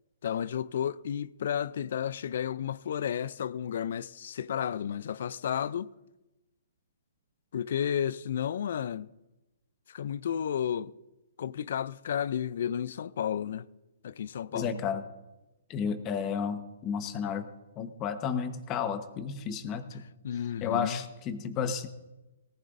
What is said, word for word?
Da onde eu tô e para tentar chegar em alguma floresta, algum lugar mais separado, mais afastado, porque senão é, fica muito complicado ficar ali vivendo em São Paulo, né? Aqui em São Pois é, Paulo. cara, eu- é um, um cenário completamente caótico e difícil, né? Tu- Eu Uhum. acho que, tipo assim,